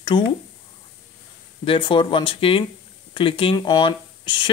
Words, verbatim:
two. Therefore once again clicking on shift